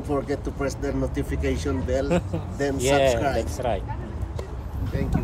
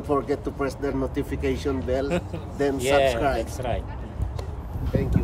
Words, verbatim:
Don't forget to press the notification bell, then yeah, subscribe. That's right. Thank you.